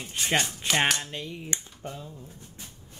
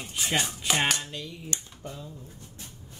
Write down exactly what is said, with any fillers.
Chinese phone.